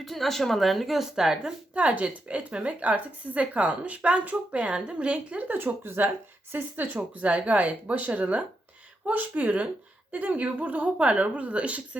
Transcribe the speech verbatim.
Bütün aşamalarını gösterdim. Tercih edip etmemek artık size kalmış. Ben çok beğendim. Renkleri de çok güzel. Sesi de çok güzel. Gayet başarılı. Hoş bir ürün. Dediğim gibi burada hoparlör, burada da ışık sesi